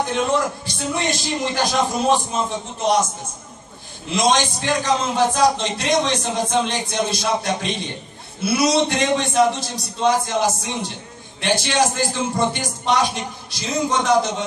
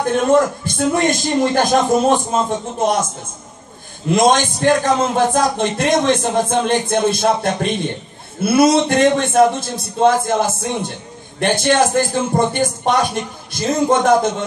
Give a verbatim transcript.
lor și să nu ieșim, uite, așa frumos cum am făcut-o astăzi. Noi sper că am învățat, noi trebuie să învățăm lecția lui șapte aprilie. Nu trebuie să aducem situația la sânge. De aceea asta este un protest pașnic și încă o dată vă